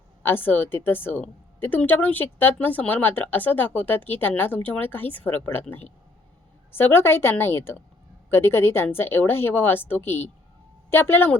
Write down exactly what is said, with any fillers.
असं ते तसं. ते तुमच्याकडून शिकतात, पण समोर मात्र असं दाखवतात की त्यांना तुमच्यामुळे काहीच फरक पडत नाही. सगळं काही त्यांना येतं. कधीकधी त्यांचा एवढा हेवा वाचतो की ते आपल्याला